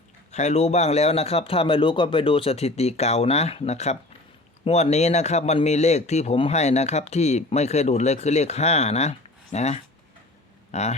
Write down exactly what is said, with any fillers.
ใครรู้บ้างแล้วนะครับถ้าไม่รู้ก็ไปดูสถิติเก่านะนะครับงวดนี้นะครับมันมีเลขที่ผมให้นะครับที่ไม่เคยหลุดเลยคือเลขห้านะนะอ่ะ